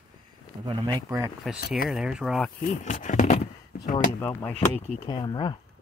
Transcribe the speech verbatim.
We're going to make breakfast here. There's Rocky. Sorry about my shaky camera.